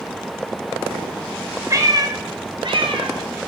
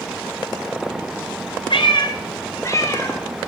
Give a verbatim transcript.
(no speech)